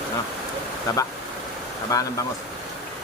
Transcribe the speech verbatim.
Ano? Taba. Taba ng bangus.